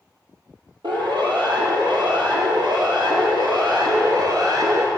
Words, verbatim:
(no speech)